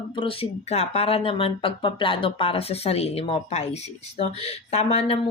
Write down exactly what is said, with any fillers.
proceed ka para naman pagpaplano para sa sarili mo, Pisces, no? Tama na